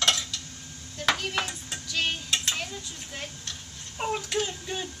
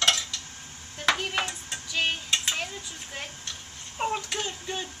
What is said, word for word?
The P B and J sandwich was good. Oh, it's good, good.